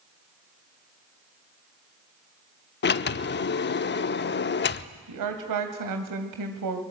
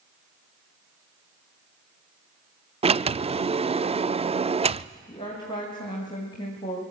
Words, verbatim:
The Archvice Hansen came forward